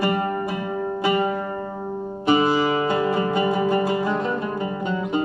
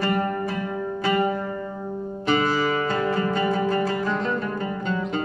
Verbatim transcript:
(no speech)